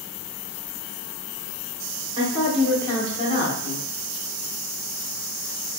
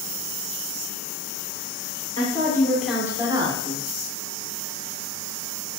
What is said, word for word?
I thought you were Count Ferrazzi.